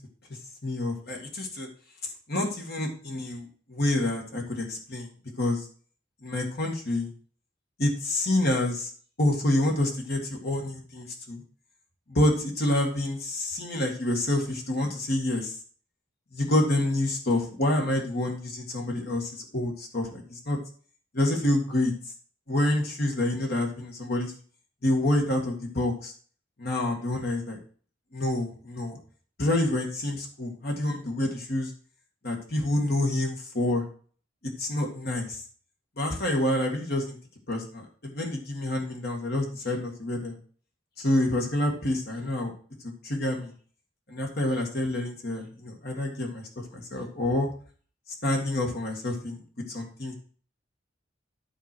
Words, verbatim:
Piss me off. Like it used to, not even in a way that I could explain, because in my country it's seen as, oh, so you want us to get you all new things too. But it will have been seeming like you were selfish to want to say yes. You got them new stuff. Why am I the one using somebody else's old stuff? Like it's not, it doesn't feel great wearing shoes that you know that have been in somebody's. They wore it out of the box. Now the owner is like, no, no. Especially if you're in the same school, how do you want to wear the shoes that people know him for? It's not nice. But after a while, I really just didn't take it personal. If when they give me hand me downs, I just decide not to wear them. So a particular pace, I know it will trigger me. And after a while, I started learning to, you know, either get my stuff myself or standing up for myself in, with some things.